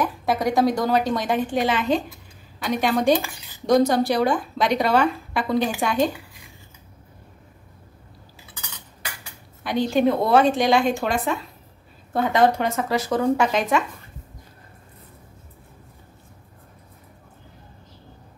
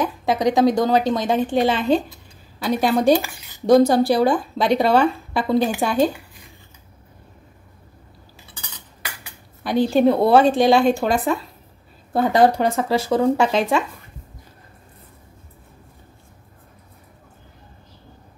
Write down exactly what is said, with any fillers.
त्याकरिता मी दोन वाटी मैदा घेतलेला आहे आणि त्यामध्ये दोन चमचे एवढा बारीक रवा टाकून घ्यायचा आहे आणि इथे मी ओवा घेतलेला आहे थोडासा, तो हातावर थोडासा क्रश करून टाकायचा।